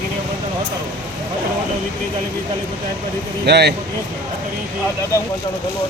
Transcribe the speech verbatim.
પંચાણું સત્તાણું પંચાણું વીસ ચાલીસ વીસ ચાલીસ પચાસ પચાસ